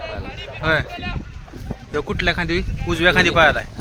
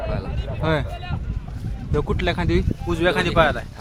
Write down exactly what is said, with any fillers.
होय. ह्यो कुठल्या खांदी? उजव्या खांदी पाहायला.